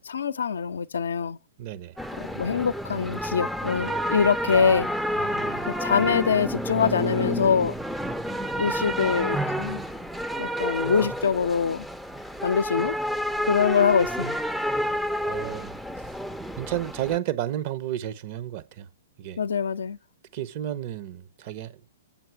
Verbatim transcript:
상상 이런 거 있잖아요. 네네. 뭐 행복한 기억 뭐 이렇게 그 잠에 대해 집중하지 않으면서 의식을 약간 무의식적으로 만드시는 그런 걸 하고 있어요. 괜찮 자기한테 맞는 방법이 제일 중요한 것 같아요. 이게 맞아요, 맞아요. 특히 수면은 자기